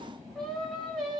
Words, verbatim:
(no speech)